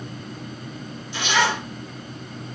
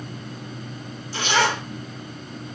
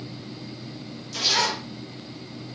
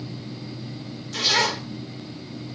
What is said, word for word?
(no speech)